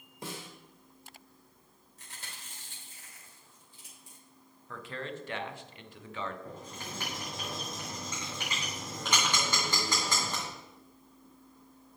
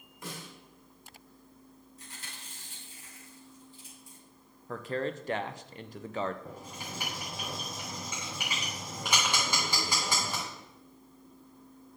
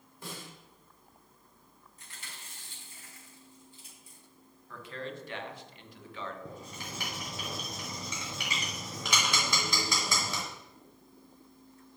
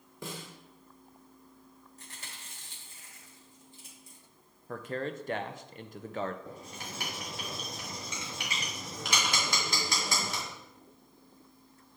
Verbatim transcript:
Her carriage dashed into the garden.